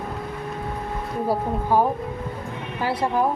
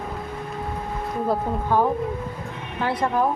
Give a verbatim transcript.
bây giờ không khó hai sao khó